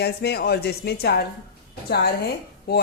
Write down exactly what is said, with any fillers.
इसमें और जिसमें चार चार है वो